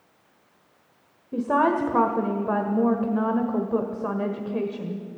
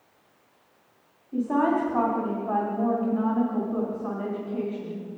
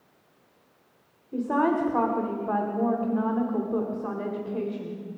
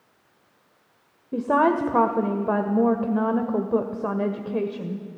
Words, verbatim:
Besides profiting by the more canonical books on education,